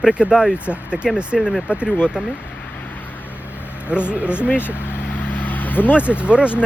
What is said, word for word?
прикидаються такими сильними патріотами, роз, розумієш, вносять ворожне